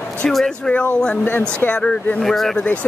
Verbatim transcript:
to Israel and, and scattered in wherever exactly. they say